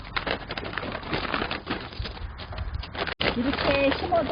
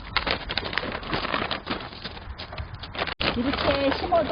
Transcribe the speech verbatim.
이렇게 심어도